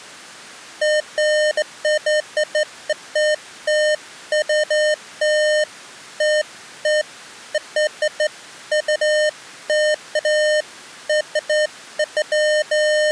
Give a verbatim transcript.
(no speech)